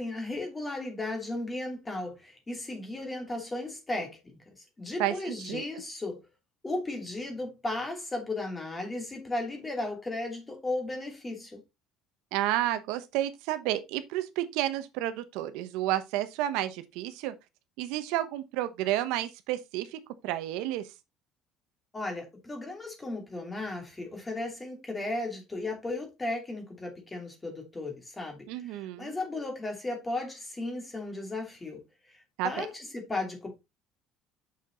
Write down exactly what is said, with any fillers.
a regularidade ambiental e seguir orientações técnicas. Faz Depois sentido. disso, o pedido passa por análise para liberar o crédito ou o benefício. Ah, gostei de saber. E para os pequenos produtores, o acesso é mais difícil? Existe algum programa específico para eles? Olha, programas como o Pronaf oferecem crédito e apoio técnico para pequenos produtores, sabe? Uhum, Mas a burocracia pode sim ser um desafio. tá bem. Participar de